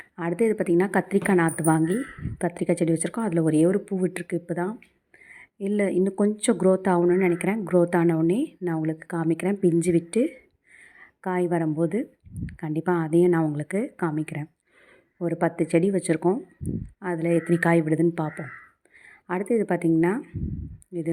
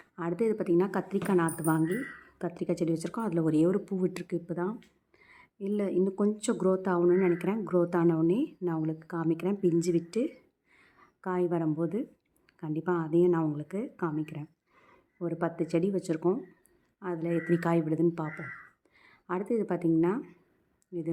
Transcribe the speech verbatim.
அடுத்து இது பார்த்திங்கன்னா கத்திரிக்காய் நாற்று வாங்கி கத்திரிக்காய் செடி வச்சுருக்கோம். அதில் ஒரே ஒரு பூ விட்டுருக்கு இப்போ தான். இல்லை இன்னும் கொஞ்சம் க்ரோத் ஆகணும்னு நினைக்கிறேன். க்ரோத் ஆனவுடனே நான் உங்களுக்கு காமிக்கிறேன். பிஞ்சு விட்டு காய் வரும்போது கண்டிப்பாக அதையும் நான் உங்களுக்கு காமிக்கிறேன். ஒரு பத்து செடி வச்சுருக்கோம். அதில் எத்தனை காய் விடுதுன்னு பார்ப்போம். அடுத்து இது பார்த்திங்கன்னா இது